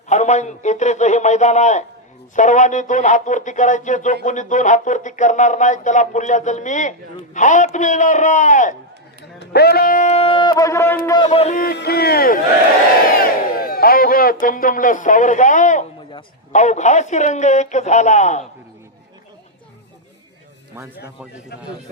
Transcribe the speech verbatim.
हनुमान यात्रेचं हे मैदान आहे. सर्वांनी दोन हात वरती करायचे. जो कोणी दोन हात वरती करणार नाही त्याला पुढल्या जन्मी हात मिळणार नाही. बोला बजरंग बली की. अवघ तुमदुमलं सावरगाव अवघाशी रंग एक झाला.